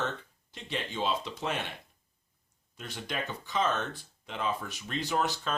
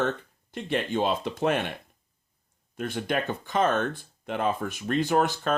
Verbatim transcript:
to get you off the planet. There's a deck of cards that offers resource cards,